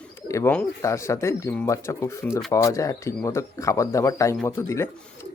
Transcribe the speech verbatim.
এবং তার সাথে ডিম বাচ্চা খুব সুন্দর পাওয়া যায়। আর ঠিক মতো খাবার দাবার টাইম মতো দিলে